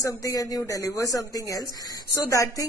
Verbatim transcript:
something and you deliver something else. So that thing